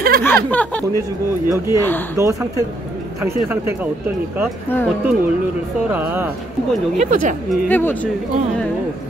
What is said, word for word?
보내주고 여기에 너 상태, 당신의 상태가 어떠니까 네. 어떤 원료를 써라 한번 여기 해보자. 해보지. 어.